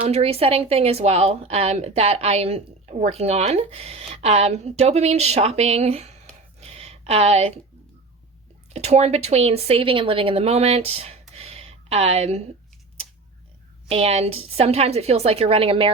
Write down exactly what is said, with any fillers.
boundary setting thing as well um, that I'm working on. Um, dopamine shopping, uh, torn between saving and living in the moment. Um, and sometimes it feels like you're running a marathon.